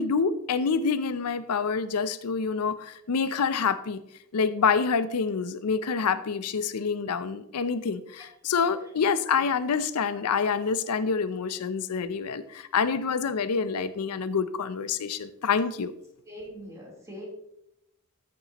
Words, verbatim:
do anything in my power just to, you know, make her happy, like buy her things, make her happy if she's feeling down, anything. So yes, i understand i understand your emotions very well, and it was a very enlightening and a good conversation. Thank you. Same here. Same